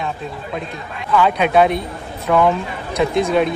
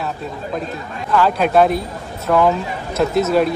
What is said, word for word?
यहाँ पे वो पढ़ के आठ अटारी फ्रॉम छत्तीसगढ़